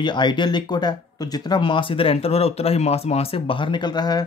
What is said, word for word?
ये ideal liquid है, तो जितना मास इधर एंटर हो रहा है उतना ही मास वहाँ से बाहर निकल रहा है।